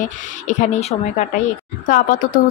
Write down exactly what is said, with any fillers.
এখানেই সময় কাটাই। তো আপাতত